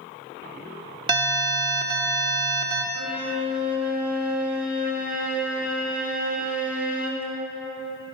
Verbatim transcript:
(no speech)